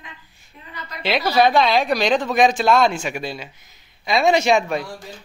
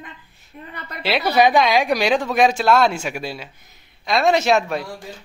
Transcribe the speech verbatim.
एक फायदा है कि मेरे तो बगैर चला नहीं सकते ने, एवं ना शायद भाई।